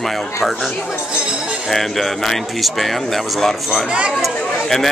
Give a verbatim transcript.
My old partner, and a nine-piece band. That was a lot of fun. And then